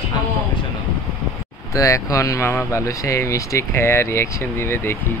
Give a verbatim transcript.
তো এখন মামা বালুশাহী মিষ্টি খায় আর রিয়াকশন দিবে দেখি।